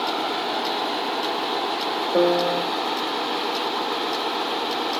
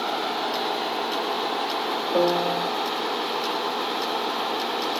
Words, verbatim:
(no speech)